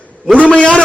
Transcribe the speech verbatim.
முழுமையான